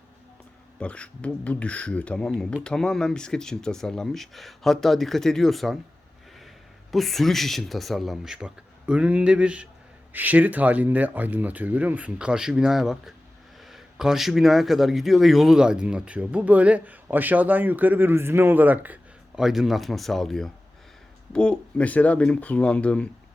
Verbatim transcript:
Bak şu, bu, bu düşüyor, tamam mı? Bu tamamen bisiklet için tasarlanmış. Hatta dikkat ediyorsan bu sürüş için tasarlanmış bak. Önünde bir şerit halinde aydınlatıyor, görüyor musun? Karşı binaya bak. Karşı binaya kadar gidiyor ve yolu da aydınlatıyor. Bu böyle aşağıdan yukarı bir rüzme olarak aydınlatma sağlıyor. Bu mesela benim kullandığım